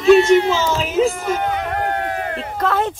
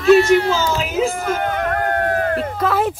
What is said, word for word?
Que demais! E corre!